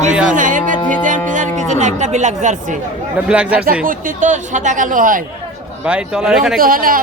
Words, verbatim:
কিছু না এমন ফিজার ফিজার কিছু না, একটা ব্ল্যাক জার্সি, এটা ব্ল্যাক জার্সি, এটা কুত্তি তো সাদা কালো হয় ভাই। তলার এখানে